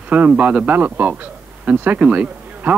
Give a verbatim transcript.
confirmed by the ballot box? And secondly,